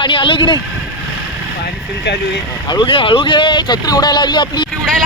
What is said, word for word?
पाणी आलं की नाही? पाणी फुल चालू आहे. हळू घे हळू घे, छत्री उडायला लागली आपली. उडायला